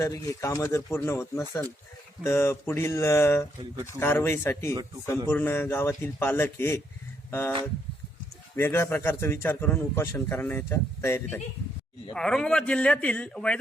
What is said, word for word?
तर हे काम जर पूर्ण होत नसेल तर पुढील कारवाईसाठी संपूर्ण गावातील पालक हे वेगळ्या प्रकारचा विचार करून उपोषण करण्याच्या तयारीत आहे। औरंगाबाद जिल्ह्यातील